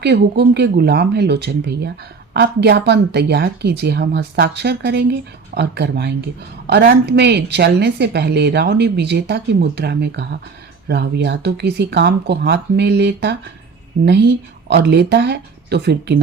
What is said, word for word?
के हुक्म के गुलाम है लोचन भैया। आप ज्ञापन तैयार कीजिए, हम हस्ताक्षर करेंगे और करवाएंगे। और अंत में चलने से पहले राव ने विजेता की मुद्रा में कहा, राव या तो किसी काम को हाथ में लेता नहीं और लेता है तो फिर किनारे